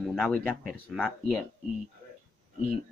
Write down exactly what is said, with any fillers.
una bella persona y, y, y